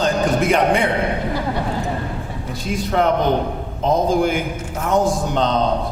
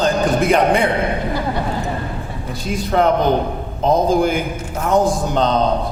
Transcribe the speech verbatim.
because we got married. And she's traveled all the way thousands of miles